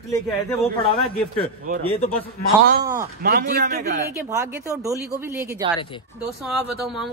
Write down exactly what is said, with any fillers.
लेके आए थे, वो पड़ा हुआ है गिफ्ट। ये तो बस हाँ मामू लेके भाग गए थे और डोली को भी लेके जा रहे थे। दोस्तों आप बताओ मामू